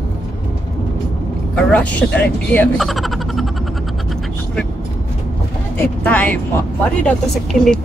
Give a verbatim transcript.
A rush idea. Take time. Mari daw to sa kilid.